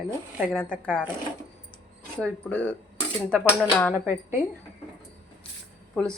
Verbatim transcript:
తగినంత కారం. సో ఇప్పుడు చింతపండు నానబెట్టి పులుసు